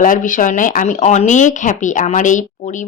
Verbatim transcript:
বলার বিষয় নয়, আমি অনেক হ্যাপি আমার এই পরিবার